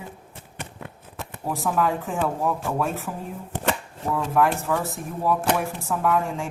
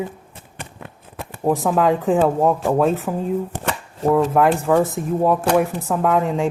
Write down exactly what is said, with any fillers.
or somebody could have walked away from you, or vice versa. You walked away from somebody and they